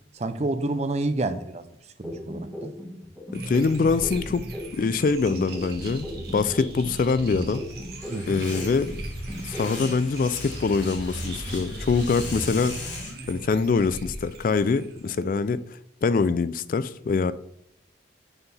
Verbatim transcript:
Sanki o durum ona iyi geldi biraz da psikolojik olarak da. Jalen Brunson çok e, şey bir adam bence. Basketbolu seven bir adam. E, ve sahada bence basketbol oynanmasını istiyor. Çoğu guard mesela hani kendi oynasın ister. Kyrie mesela hani ben oynayayım ister veya